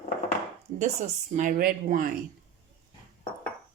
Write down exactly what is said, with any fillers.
This is my red wine.